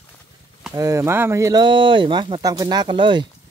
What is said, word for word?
เออมามาเฮียเลยมามาตั้งเป็นหน้ากันเลย